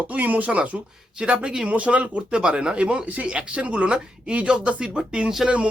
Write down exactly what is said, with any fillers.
কত ইমোশন আসুক সেটা আপনাকে ইমোশনাল করতে পারে না, এবং সেই অ্যাকশনগুলো না এজ অফ দ্য সিট বা টেনশনের